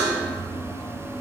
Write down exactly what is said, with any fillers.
(no speech)